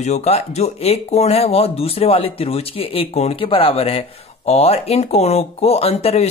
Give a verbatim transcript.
त्रिभुजों का जो एक कोण है वह दूसरे वाले त्रिभुज के एक कोण के बराबर है और इन कोणों को अंतर